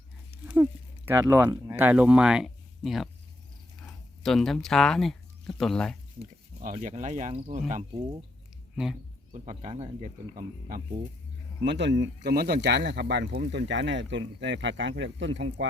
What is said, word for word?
กาดร้อนตายลมไม้นี่ครับต้นช้ำช้าเนี่ยก็ต้นอะไรอ๋อเรียกกันหลายอย่างต้นกำปูเนี่ยต้นผักกาดก็เรียกต้นกำกำปูเหมือนต้นก็เหมือนต้นจานเลยครับบ้านผมต้นจานเนี่ยต้นในผักกาดเขาเรียกต้นทองกวา